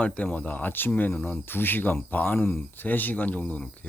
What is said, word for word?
할 때마다 아침 메뉴는 한 두 시간 반은 세 시간 정도는